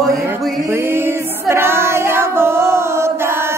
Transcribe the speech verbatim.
Ой, быстрая вода.